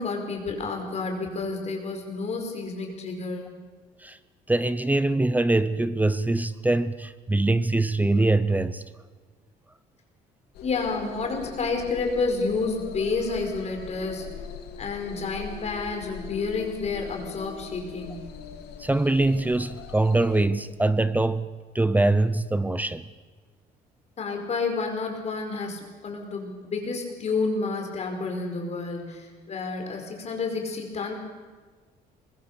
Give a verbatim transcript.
caught people off guard because there was no seismic trigger. The engineering behind earthquake resistant buildings is really advanced. Yeah, modern skyscrapers use base isolators and giant pads or bearings there absorb shaking. Some buildings use counterweights at the top to balance the motion. Taipei one oh one has one of the biggest dune mass dampers in the world, where a six hundred sixty ton